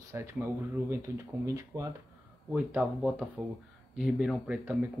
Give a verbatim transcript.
O sétimo é o Juventude com vinte e quatro. O oitavo, Botafogo de Ribeirão Preto também com